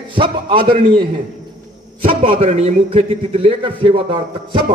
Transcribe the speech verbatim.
सब आदरणीय हैं, सब आदरणीय, मुख्य अतिथि लेकर सेवादार तक सब